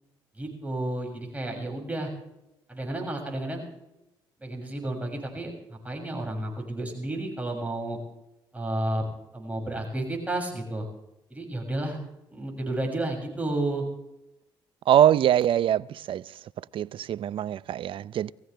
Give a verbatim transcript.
Gitu, jadi kayak ya udah, kadang-kadang malah kadang-kadang pengen sih bangun pagi tapi ngapain ya orang aku juga sendiri kalau mau, eee, mau beraktivitas gitu. Jadi ya udahlah, mmm, tidur ajalah gitu. Oh, iya iya iya, bisa seperti itu sih memang ya, Kak, ya. Jadi